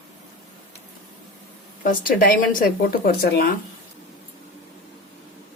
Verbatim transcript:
First டைமண்ட்ஸை போட்டு பொரிச்சிடலாம்.